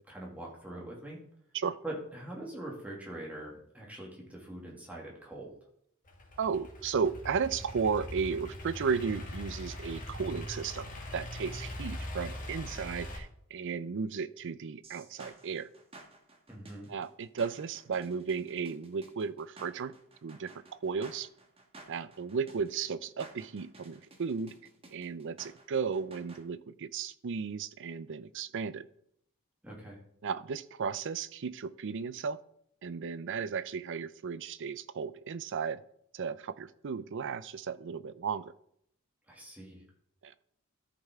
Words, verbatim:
kind of walk through it with me. Sure. But how does a refrigerator actually keep the food inside it cold? Oh, so at its core, a refrigerator uses a cooling system that takes heat from inside and moves it to the outside air. Hmm. Now, it does this by moving a liquid refrigerant through different coils. Now, the liquid soaks up the heat from your food and lets it go when the liquid gets squeezed and then expanded. Okay. Now, this process keeps repeating itself, and then that is actually how your fridge stays cold inside to help your food last just that little bit longer. I see.